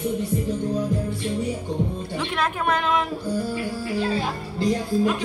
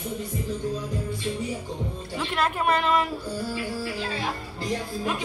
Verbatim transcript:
Looking at camera now. Look